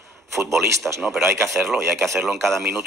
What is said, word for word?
futbolistas, ¿no? Pero hay que hacerlo y hay que hacerlo en cada minuto.